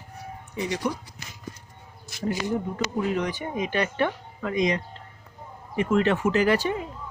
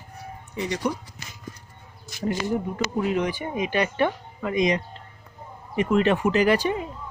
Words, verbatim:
এই দেখুন এখানে কিন্তু দুটো কুড়ি রয়েছে, এটা একটা আর এই একটা। এই কুড়িটা ফুটে গেছে।